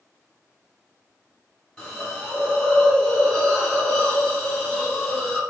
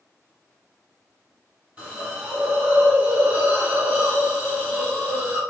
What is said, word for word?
(no speech)